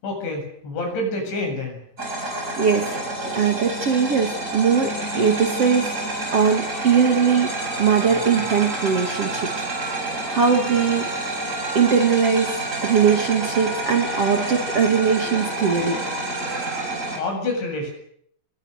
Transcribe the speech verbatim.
Okay, what did they change then? Yes, uh, the changes more emphasis on yearly mother-infant relationships, how we internalize relationships and object uh, relations theory. Object relation.